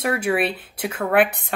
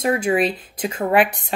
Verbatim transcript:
surgery to correct